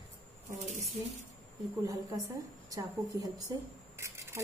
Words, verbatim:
और इसमें बिल्कुल हल्का सा चाकू की हेल्प से